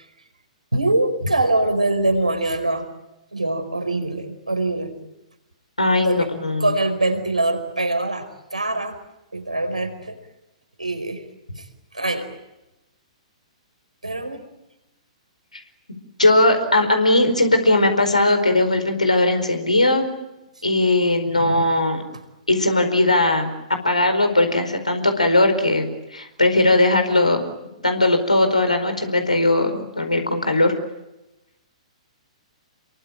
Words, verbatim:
Y un calor del demonio, no. Yo, horrible, horrible. Ay, no, no, no. Con el ventilador pegado a la cara, literalmente. Y. Ay. Pero. Yo, a, a mí siento que me ha pasado que dejo el ventilador encendido y no. Y se me olvida apagarlo porque hace tanto calor que prefiero dejarlo dándolo todo toda la noche en vez de yo dormir con calor.